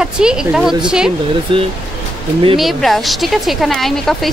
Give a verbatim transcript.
আচ্ছা এটা হচ্ছে মে ব্রাশ, ঠিক আছে। এখানে আই মেকআপ